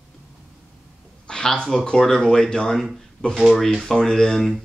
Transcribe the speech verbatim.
half of a quarter of a way done before we phone it in